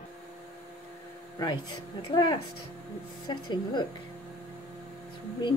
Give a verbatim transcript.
Right, at last, it's setting, look. It's really